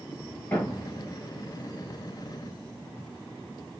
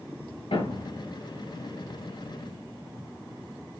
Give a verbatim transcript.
(no speech)